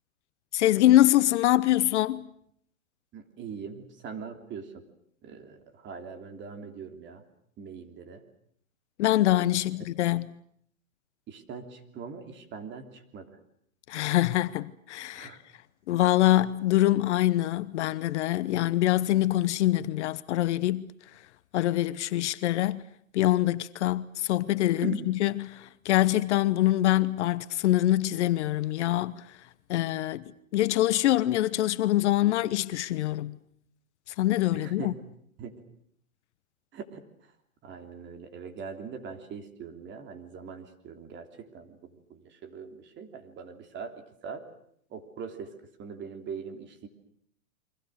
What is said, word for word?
Sezgin nasılsın? Ne yapıyorsun? Hı, İyiyim. Sen ne yapıyorsun? Ee, hala ben devam ediyorum ya maillere. Ben de aynı şekilde. İşten çıktım ama iş benden çıkmadı. Valla durum aynı bende de. Yani biraz seninle konuşayım dedim. Biraz ara verip ara verip şu işlere bir on dakika sohbet edelim. Çünkü gerçekten bunun ben artık sınırını çizemiyorum. Ya e, ya çalışıyorum ya da çalışmadığım zamanlar iş düşünüyorum. Sende de öyle değil mi? Aynen öyle. Eve geldiğimde ben şey istiyorum ya. Hani zaman istiyorum gerçekten. Bu, bu yaşadığım bir şey. Hani bana bir saat, iki saat o proses kısmını benim beynim işleyip